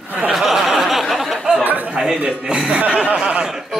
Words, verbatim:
そう大変ですね